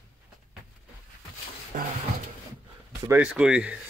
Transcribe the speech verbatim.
So basically,